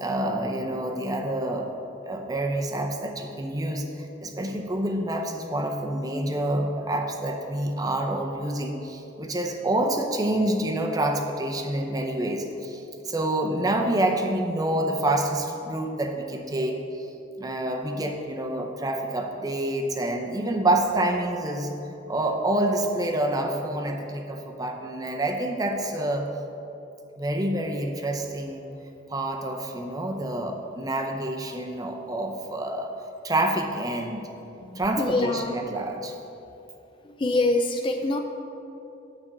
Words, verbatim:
uh, you know, the other uh, various apps that you can use. Especially Google Maps is one of the major apps that we are all using, which has also changed, you know, transportation in many ways. So now we actually know the fastest route that we can take. Uh, we get, you know, traffic updates, and even bus timings is all, all displayed on our phone at the click of a button. And I think that's uh, very very interesting part of, you know, the navigation of, of uh, traffic and transportation Yeah. at large. Yes, technology